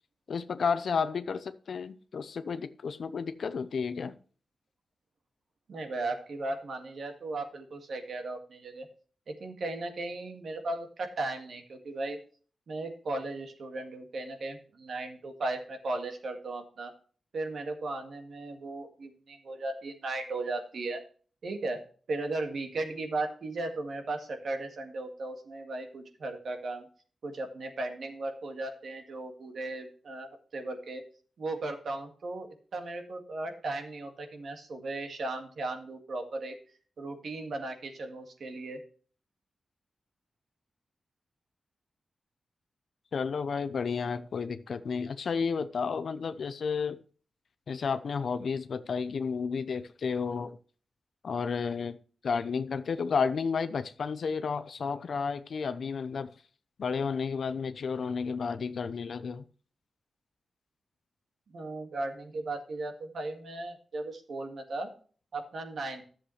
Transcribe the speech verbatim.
तो इस प्रकार से आप भी कर सकते हैं, तो उससे कोई दिक, उसमें कोई दिक्कत होती है क्या? नहीं भाई, आपकी बात मानी जाए तो आप बिल्कुल सही कह रहे हो अपनी जगह, लेकिन कहीं ना कहीं मेरे पास उतना टाइम नहीं, क्योंकि भाई मैं एक कॉलेज स्टूडेंट हूँ, कहीं ना कहीं नाइन टू फाइव में कॉलेज करता हूँ अपना, फिर मेरे को आने में वो इवनिंग हो जाती है, नाइट हो जाती है। ठीक है। फिर अगर वीकेंड की बात की जाए तो मेरे पास सैटरडे संडे होता है, उसमें भाई कुछ घर का काम, कुछ अपने पेंडिंग वर्क हो जाते हैं जो पूरे अ, हफ्ते भर के, वो करता हूँ। तो इतना मेरे को टाइम नहीं होता कि मैं सुबह शाम ध्यान दूँ, प्रॉपर एक रूटीन बना के चलूँ उसके लिए। चलो भाई बढ़िया है, कोई दिक्कत नहीं। अच्छा ये बताओ, मतलब जैसे जैसे आपने हॉबीज बताई कि मूवी देखते हो और गार्डनिंग करते हो, तो गार्डनिंग भाई बचपन से ही रौ- शौक रहा है कि अभी मतलब बड़े होने के बाद, मेच्योर होने के बाद ही करने लगे हो? गार्डनिंग की बात की जाए तो भाई मैं जब स्कूल में था, अपना नाइन्थ